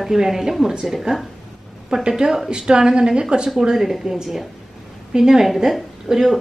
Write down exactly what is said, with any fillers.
വേണേലും മുറിച്ചെടുക്കാം. പൊട്ടറ്റോ ഇഷ്ടമാണെന്നുണ്ടെങ്കിൽ കുറച്ച് കൂടുതൽ എടുക്കുകയും ചെയ്യാം. പിന്നെ വേണ്ടത് ഒരു